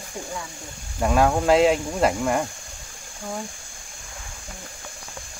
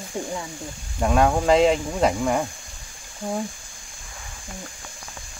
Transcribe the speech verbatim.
tự làm được. Đằng nào hôm nay anh cũng rảnh mà. Thôi.